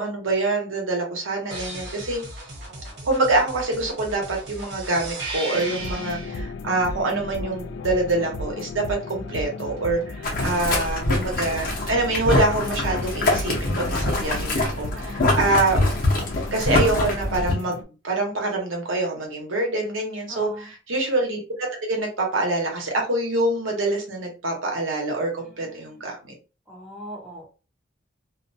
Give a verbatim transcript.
Ano ba 'yan, dadala ko sana ganyan. Kasi kumbaga ako kasi gusto ko dapat yung mga gamit ko or yung mga, ah, kung ano man yung dala-dala ko is dapat kumpleto or, ah, kumbaga alam mo yun, wala akong masyadong iisipin 'pag nakabiyahe ako. Ah, kasi ayoko na parang mag parang pakiramdam ko ayoko maging burden, ganyan. So, Oo. usually sila talaga nagpapaalala kasi ako yung madalas na nagpapaalala or kumpleto yung gamit. Oh, o